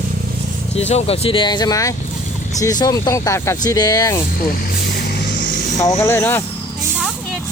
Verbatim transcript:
สีส้มกับสีแดงใช่ไหมสีส้มต้องตัดกับสีแดงคุณเขากันเลยเนาะ